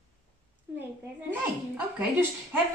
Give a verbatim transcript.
Nee, ik weet het niet. Nee, oké. Okay, dus hebben